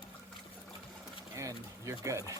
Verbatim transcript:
and you're good.